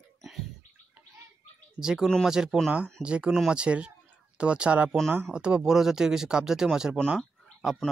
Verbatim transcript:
যে কোনো মাছের পোনা, যে কোনো মাছের অথবা চারা পোনা অথবা বড় জাতীয় কিছু কাপ জাতীয় মাছের পোনা আপনার